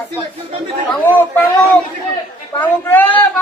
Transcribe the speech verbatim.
Panguk, panguk, panguk,